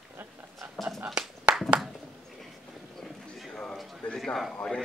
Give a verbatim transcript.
这个audience